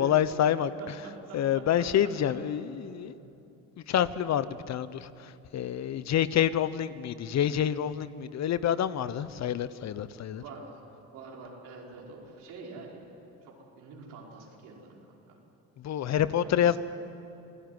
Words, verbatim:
Olay saymak. Ee, ben şey diyeceğim. Üç harfli vardı bir tane, dur. Ee, J K Rowling miydi? J J Rowling miydi? Öyle bir adam vardı. Sayılır, sayılır, sayılır. Var, var, var. Evet, evet. O şey ya, çok ünlü bir fantastik yazarı kanka. Bu Harry Potter'ı yaz...